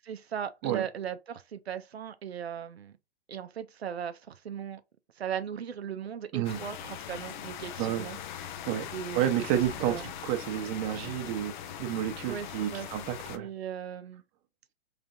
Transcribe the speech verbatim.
C'est ça, Ouais. la la peur, c'est pas sain et hem et en fait, ça va forcément ça va nourrir le monde et Mmh. toi, principalement Bah, ouais. négativement Ouais. et Ouais, c'est mécanique voilà. quantique, quoi, c'est des énergies, des des molécules Ouais, c'est qui qui ça. s'impactent, C'est, ouais. hem